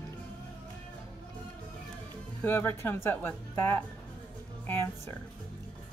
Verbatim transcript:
Whoever comes up with that answer